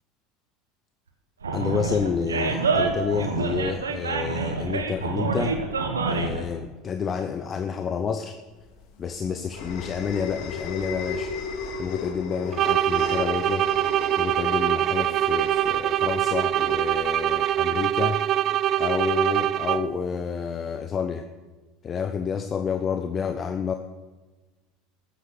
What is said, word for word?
عندك مثلا آه، حاجة تانية إن آه، إن أنت إن أنت آه، تقدم على على منحة برا مصر. بس بس مش مش ألمانيا بقى، مش ألمانيا بقى يا باشا. أنت ممكن تقدم بقى يا باشا حاجة في إنجلترا يا باشا. ممكن تقدم حاجة في في فرنسا وأمريكا أو أو آه، إيطاليا. الأماكن دي يا اسطى بياخدوا برضه، بياخدوا عاملين